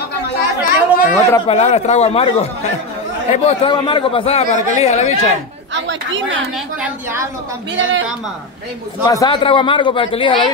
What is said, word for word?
En otras palabras, trago amargo. ¿Es vos trago amargo pasada para que elija la bicha? Aguaquina. Mire, pasada trago amargo para que elija la bicha.